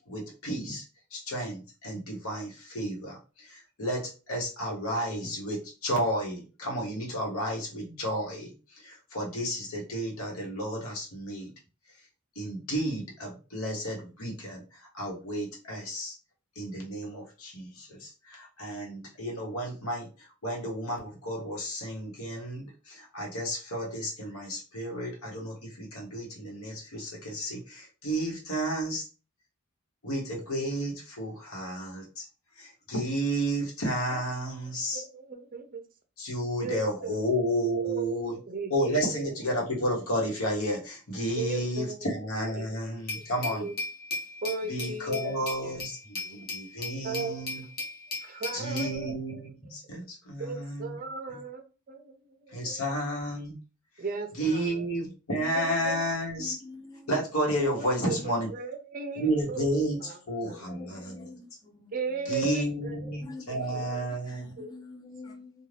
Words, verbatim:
with peace, strength, and divine favor. Let us arise with joy. Come on, you need to arise with joy. For this is the day that the Lord has made. Indeed, a blessed weekend awaits us in the name of Jesus. And you know, when my when the woman of God was singing, I just felt this in my spirit. I don't know if we can do it in the next few seconds. Say, give thanks with a grateful heart. Give thanks to the whole. Oh, let's sing it together, people of God, if you are here. Give thanks. Come on. Because you live in Jesus Christ, His Son. Give thanks. Let God hear your voice this morning. With a grateful heart. Give thanks